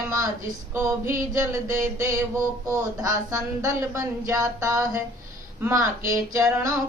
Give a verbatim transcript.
माँ जिसको भी जल दे दे वो पौधा संदल बन जाता है। माँ के चरणों